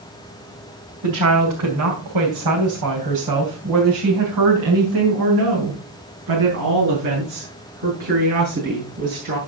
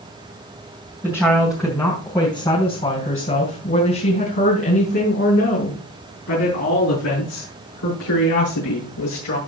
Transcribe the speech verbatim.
The child could not quite satisfy herself whether she had heard anything or no, but at all events her curiosity was strong.